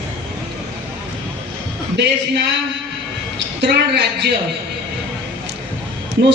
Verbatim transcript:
દેશના ત્રણ રાજ્ય